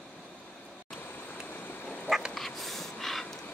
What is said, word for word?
(no speech)